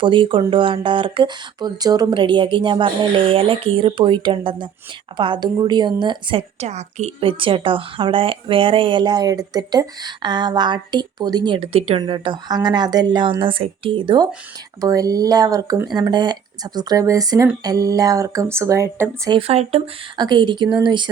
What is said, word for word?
പൊതി കൊണ്ടുപോകേണ്ടവർക്ക് പൊതിച്ചോറും റെഡിയാക്കി. ഞാൻ പറഞ്ഞില്ലേ ഇല കീറിപ്പോയിട്ടുണ്ടെന്ന്, അപ്പോൾ അതും കൂടി ഒന്ന് സെറ്റാക്കി വെച്ച് കേട്ടോ. അവിടെ വേറെ ഇല എടുത്തിട്ട് വാട്ടി പൊതിഞ്ഞെടുത്തിട്ടുണ്ട് കേട്ടോ. അങ്ങനെ അതെല്ലാം ഒന്ന് സെറ്റ് ചെയ്തു. അപ്പോൾ എല്ലാവർക്കും നമ്മുടെ സബ്സ്ക്രൈബേഴ്സിനും എല്ലാവർക്കും സുഖമായിട്ടും സേഫായിട്ടും ഒക്കെ ഇരിക്കുന്നു എന്ന് വിശ്വസിക്കുന്നു.